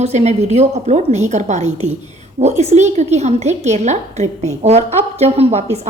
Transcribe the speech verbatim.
से मैं video upload नहीं कर पा रही थी, वो इसलिए क्योंकि हम थे केरला ट्रिप में। और अब जब हम वापस